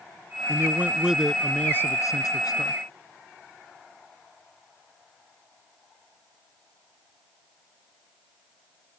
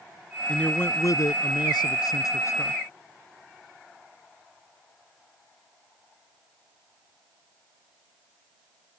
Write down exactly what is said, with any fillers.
and it went with it a massive eccentric stuff.